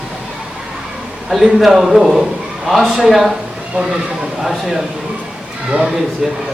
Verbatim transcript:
ಅಲ್ಲಿಂದ ಅವರು ಆಶಯ ಫೌಂಡೇಶನ್ ಆಶಯ ಅಂತ ಬಾಂಬೆ ಸೇರ್ತಾರೆ.